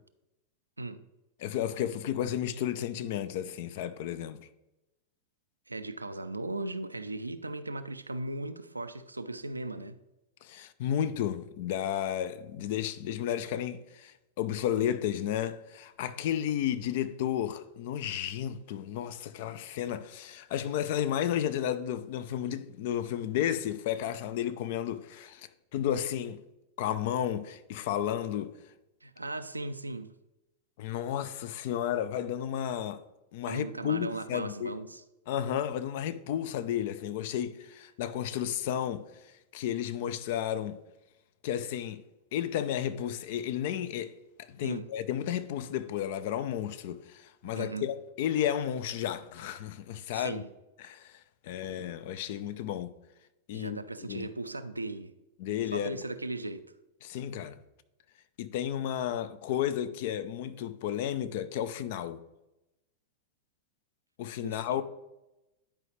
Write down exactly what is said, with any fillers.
Hum, Eu, fi- eu fiquei, eu fiquei com essa mistura de sentimentos, assim, sabe, por exemplo. é de causar nojo, é de rir. Também tem uma crítica muito forte sobre o cinema, né? Muito da, de- das, das mulheres ficarem obsoletas, né? Aquele diretor nojento, nossa, aquela cena. Acho que uma das cenas mais nojentas da- do, do filme de, do filme desse foi aquela cena dele comendo tudo assim, com a mão e falando. Ah, sim, sim. Nossa senhora, vai dando uma, uma Com o camarão repulsa lavando as dele. mãos. Aham, vai dando uma repulsa dele, assim. Eu gostei da construção que eles mostraram, que assim, ele também é repulsa, ele nem é- tem, Hum, é, tem muita repulsa depois, ela virar um monstro, mas aqui uhum, ele é um monstro já, sabe? sim. É, eu achei muito bom. Já E, dá pra sentir a e repulsa dele. dele Só é, pensa daquele jeito. sim, cara. E tem uma coisa que é muito polêmica, que é o final. O final.